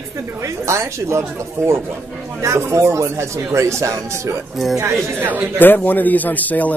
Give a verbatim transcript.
The noise? I actually loved the four one. That the four one, one had some great sounds to it. Yeah. Yeah, they had one of these on sale